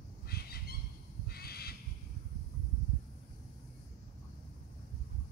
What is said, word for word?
(no speech)